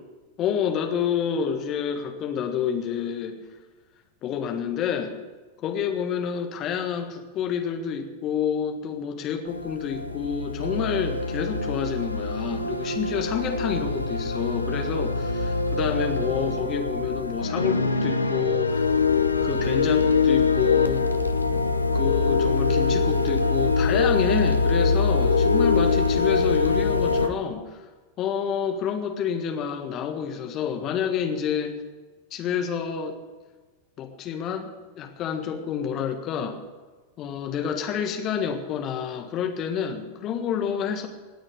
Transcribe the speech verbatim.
어, 나도 이제 가끔 나도 이제 먹어봤는데 거기에 보면은 다양한 국거리들도 있고 또 뭐 제육볶음도 있고 정말 계속 좋아지는 거야. 그리고 심지어 삼계탕 이런 것도 있어. 그래서 그다음에 뭐 거기에 보면은 뭐 사골국도 있고 그 된장국도 있고 그 정말 김치국도 있고 다양해. 그래서 정말 마치 집에서 요리한 것처럼 어 그런 것들이 이제 막 나오고 있어서 만약에 이제 집에서 먹지만 약간 조금 뭐랄까 어 내가 차릴 시간이 없거나 그럴 때는 그런 걸로 해서